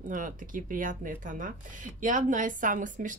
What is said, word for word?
такие приятные тона. И одна из самых смешных